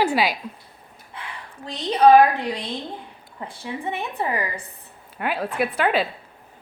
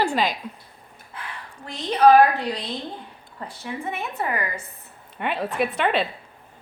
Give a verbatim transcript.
Tonight we are doing questions and answers. All right, let's get started.